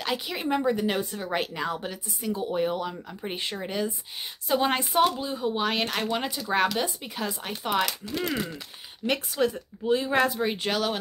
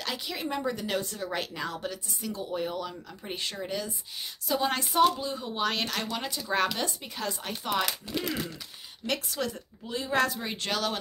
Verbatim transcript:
I can't remember the notes of it right now, but it's a single oil. I'm, I'm pretty sure it is. So when I saw Blue Hawaiian, I wanted to grab this because I thought, hmm, mixed with blue raspberry jello and